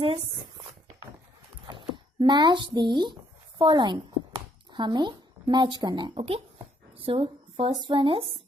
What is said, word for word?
is match the following. हमें match करना है. Okay. So first one is